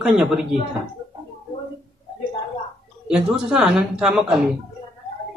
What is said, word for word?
kan ya burge ta. Yanzu wata tana nan ta makale.